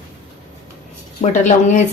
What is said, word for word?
Butter लावून घ्यायचं.